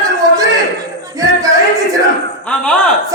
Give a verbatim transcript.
ஆமா